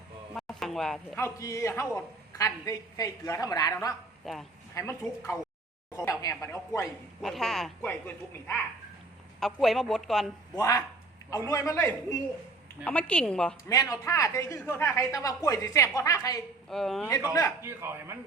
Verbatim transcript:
มาฟังว่าเถอะเฮาจีเฮาคั่นใส่ใส่เกลือธรรมดาเนาะจ้ะให้มันสุกเข้าเขาแหมบัดเอากล้วยมาท่ากล้วยกล้วยสุกนี่ท่าเอากล้วยมาบดก่อนบ่เอาหน่วยมาเลยหูเอามากิ่งบ่แม่นเอาท่าใส่คือเข้าท่าใครแต่ว่ากล้วยสิแซ่บกว่าท่าใครเออเฮ็ดบ่เด้อกี่เขาให้มัน